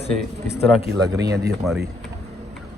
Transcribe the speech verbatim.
से किस तरह की लग रही हैं जी हमारी